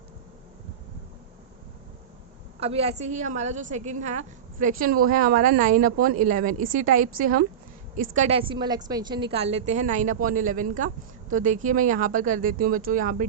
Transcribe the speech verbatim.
अभी ऐसे ही हमारा जो सेकंड है फ्रैक्शन वो है हमारा नाइन अपॉन इलेवन। इसी टाइप से हम इसका डेसिमल एक्सपेंशन निकाल लेते हैं नाइन अपॉन इलेवन का। तो देखिए मैं यहाँ पर कर देती हूँ बच्चों, यहाँ पे